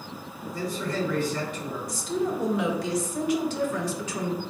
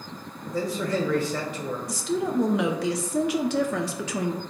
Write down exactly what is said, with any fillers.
Then Sir Henry set to work. The student will note the essential difference between